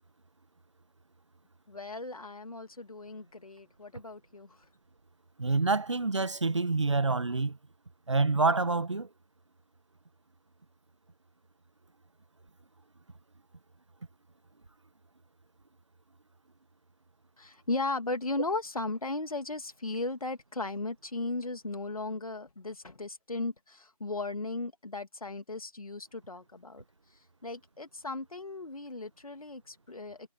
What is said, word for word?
Well, I am also doing great. What about you? Eh, nothing, just sitting here only. And what about you? Yeah, but you know, sometimes I just feel that climate change is no longer this distant warning that scientists used to talk about. Like, it's something we literally exp- uh,